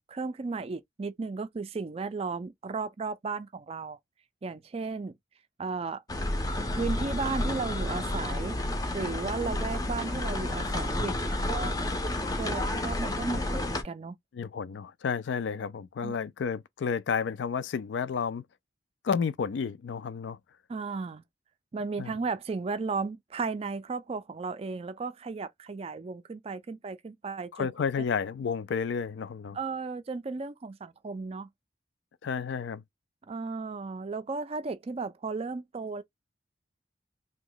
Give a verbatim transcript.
เพิ่มขึ้นมาอีกนิดหนึ่ง ก็คือสิ่งแวดล้อมรอบ ๆ บบ้านของเรา อย่างเช่น เอ่อ พื้นที่บ้านที่เราอยู่อาศัย หรือว่าละแวกบ้านที่เราอยู่อาศัย อย่างงี้ก็ ตัวเราคิดว่ามันก็มีผลเหมือนกันเนาะ มีผลเนาะ ใช่ ใช่เลยครับผม ก็อืม เลยเกิด เลยกลายเป็นคำว่าสิ่งแวดล้อม ก็มีผลอีกเนาะครับเนาะ อา มันมีทั้งใช่ แบบสิ่งแวดล้อมภายในครอบครัวของเราเอง แล้วก็ขยับขยายวงขึ้นไป ๆ ๆ คจนเป็่อย ๆ ขนเรื่อง ยายวงไปเรื่อย ๆ เนาะครับเนาะ เออ จนเป็นเรื่องของสังคมเนาะ ใช่ ใช่ครับ เออ แล้วก็ถ้าเด็กที่แบบพอเริ่มโต